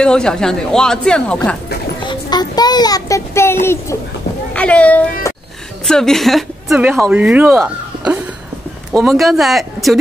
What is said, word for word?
街头小巷这个，哇，这样好看。啊，贝拉贝贝丽子 ，Hello。这边这边好热，我们刚才酒店。